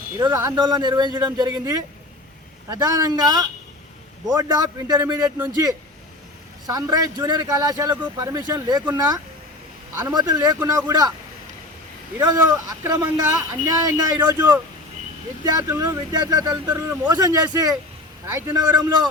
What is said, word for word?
ఈరోజు ఆందోళన నిర్వహించడం జరిగింది. ప్రధానంగా బోర్డ్ ఆఫ్ ఇంటర్మీడియట్ నుంచి సన్ రైజ్ జూనియర్ కళాశాలకు పర్మిషన్ లేకున్నా, అనుమతులు లేకున్నా కూడా ఈరోజు అక్రమంగా అన్యాయంగా ఈరోజు విద్యార్థులను విద్యార్థుల తల్లిదండ్రులను మోసం చేసి రైతునగరంలో